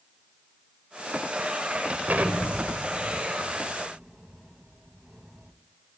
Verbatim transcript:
(no speech)